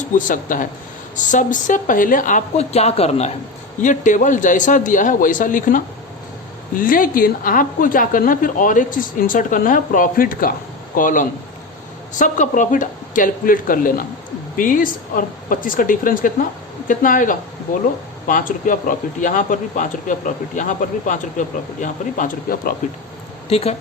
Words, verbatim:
पूछ सकता है। सबसे पहले आपको क्या करना है, ये टेबल जैसा दिया है वैसा लिखना, लेकिन आपको क्या करना है फिर और एक चीज़ इंसर्ट करना है, प्रॉफिट का कॉलम, सबका प्रॉफिट कैलकुलेट कर लेना। बीस और पच्चीस का डिफरेंस कितना कितना आएगा बोलो, पाँच रुपया प्रॉफिट, यहाँ पर भी पाँच रुपया प्रॉफिट, यहाँ पर भी पाँच रुपया प्रॉफिट, यहाँ पर भी पाँच रुपया प्रॉफिट। ठीक है,